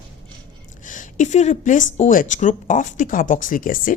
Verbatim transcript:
If you replace OH group of the carboxylic acid